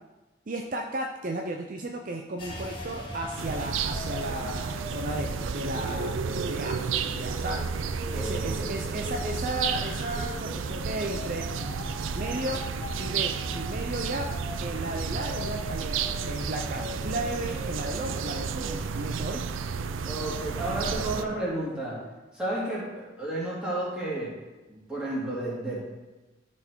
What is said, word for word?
Y esta C A T, que es la que yo te estoy diciendo, que es como un conector hacia la, hacia la zona de, de la de A. Ese, ese, ese, esa, esa, esa conexión que hay entre medio y B y medio y A, que es la de la es la C A T. Y la de B, que es la de dos, la de sur. Ahora tengo otra pregunta. ¿Sabes que he notado que, por ejemplo, de, de